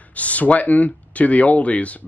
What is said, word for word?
sweating to the oldies.